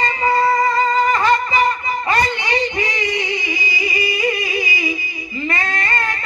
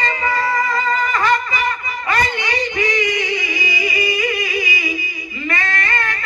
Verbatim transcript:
(no speech)